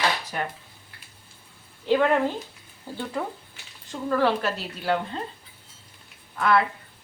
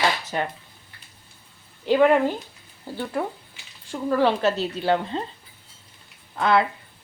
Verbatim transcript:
আচ্ছা, এবার আমি দুটো শুকনো লঙ্কা দিয়ে দিলাম, হ্যাঁ, আর